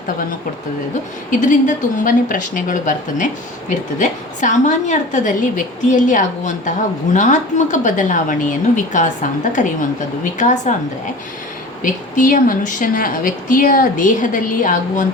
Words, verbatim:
ಅರ್ಥವನ್ನು ಕೊಡ್ತದೆ. ಅದು ಇದರಿಂದ ತುಂಬಾ ಪ್ರಶ್ನೆಗಳು ಬರ್ತದೆ ಇರ್ತದೆ. ಸಾಮಾನ್ಯ ಅರ್ಥದಲ್ಲಿ ವ್ಯಕ್ತಿಯಲ್ಲಿ ಆಗುವಂತಹ ಗುಣಾತ್ಮಕ ಬದಲಾವಣೆಯನ್ನು ವಿಕಾಸ ಅಂತ ಕರೆಯುವಂಥದ್ದು. ವಿಕಾಸ ಅಂದರೆ ವ್ಯಕ್ತಿಯ ಮನುಷ್ಯನ ವ್ಯಕ್ತಿಯ ದೇಹದಲ್ಲಿ ಆಗುವಂಥ